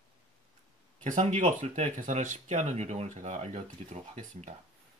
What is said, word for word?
계산기가 없을 때 계산을 쉽게 하는 요령을 제가 알려드리도록 하겠습니다.